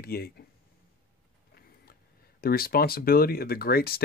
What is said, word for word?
eighty-eight. The responsibility of the great state